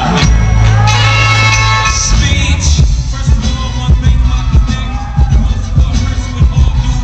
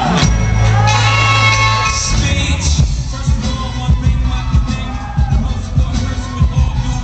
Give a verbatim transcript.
(no speech)